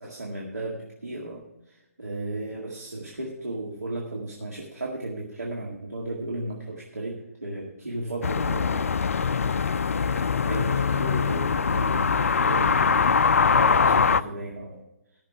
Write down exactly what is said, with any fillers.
أحسن من ده بكتير. آه، بس مشكلته بقول لك لو اسمع شفت حد كان بيتكلم عن الموضوع ده بيقول إنك لو اشتريت آه، كيلو فضة كيلو